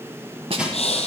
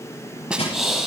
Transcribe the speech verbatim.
(no speech)